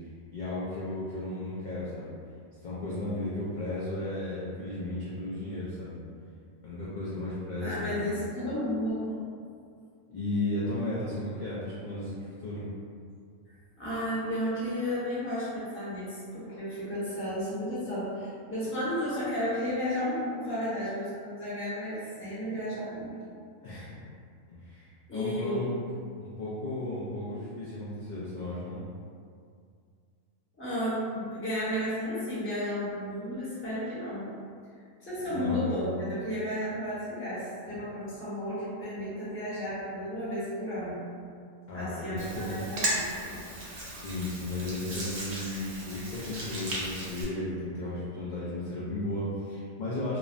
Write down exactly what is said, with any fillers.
E é algo que eu, que eu não, não quero, sabe? Se tem uma coisa na vida que eu prezo é, infelizmente, é pelo dinheiro, sabe? É a única coisa que eu mais prezo Ah, mas mesmo. isso todo mundo. E a tua meta, assim, qual que é? Teus planos, assim, pro futuro? Ah, pior que eu nem gosto de pensar nisso, porque eu fico ansiosa, muito ansiosa. Meus planos eu só quero, eu queria viajar o mundo, pra falar a verdade. Meus planos agora é emagrecendo e viajar o mundo. É um E, plano um pouco, um pouco difícil de acontecer, você não acha, não? ah, ganhar Mega Sena, sim, viajar o mundo, espero que não. Não precisa ser o mundo Não. todo, mas eu queria viajar para vários lugares. Ter uma condição boa que me permita viajar pelo menos uma vez por ano. Ah, Assim, acho que tá mais perfeito. legal. Sim, viajar é bem, bem importante pra você financeiro e tudo, ter uma disponibilidade financeira bem boa. Mas eu acho